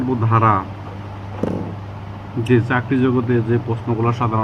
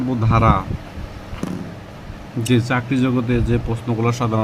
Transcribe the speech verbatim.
ধারা যে চাকরি জগতে যে প্রশ্নগুলো সাধারণ